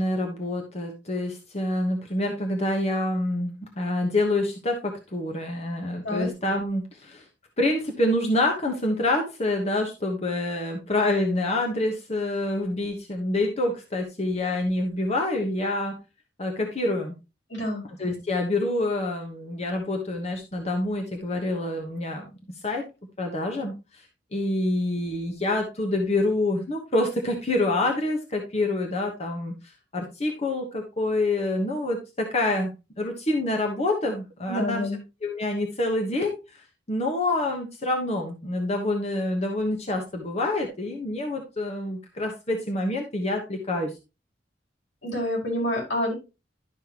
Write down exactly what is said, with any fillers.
работа. То есть, э, например, когда я, м, а, делаю счета, фактуры, э, то Так. есть там, в принципе, нужна концентрация, да, чтобы правильный адрес, э, вбить. Да и то, кстати, я не вбиваю, я, э, копирую. Да. То есть я беру, эм, я работаю, знаешь, на дому, я те говорила, у меня сайт по продажам, и я оттуда беру, ну, просто копирую адрес, копирую, да, там артикул какой. э, Ну, вот такая рутинная работа. Она Да. всё-таки у меня не целый день, но все равно н довольно довольно часто бывает. И мне вот, э, как раз в эти моменты я отвлекаюсь. Да, я понимаю. А